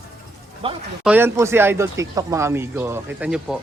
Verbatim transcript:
So yan po si Idol TikTok mga amigo. Kita nyo po.